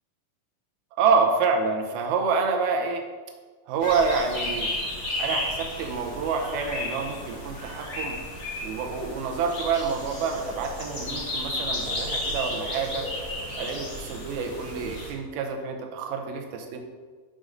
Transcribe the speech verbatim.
آه فعلًا، فهو أنا بقى إيه، هو يعني أنا حسبت الموضوع فعلًا إن هو ممكن يكون تحكُّم، و و ونظرت بقى للموضوع بقى بأبعاد تانية، إن ممكن مثلًا بالراحة كده والّا حاجة، ألاقيه بيتصل بيّا يقول لي فين كذا، فين أنت اتأخرت ليه في تسليمها.